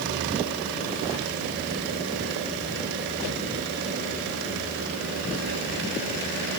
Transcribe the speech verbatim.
(no speech)